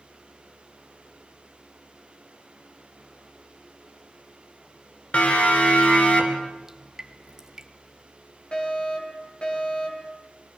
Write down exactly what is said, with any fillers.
(no speech)